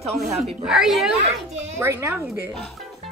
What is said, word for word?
Tell me happy birthday. Are you? Yeah, I did. Right now he did.